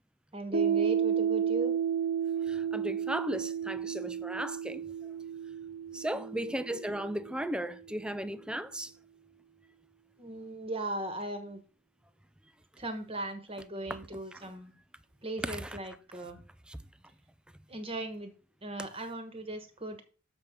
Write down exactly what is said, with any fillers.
I'm doing great. What about you? I'm doing fabulous. Thank you so much for asking. So, weekend is around the corner. Do you have any plans? Mm, yeah, I have some plans like going to some places like uh, enjoying with. Uh, I want to just go to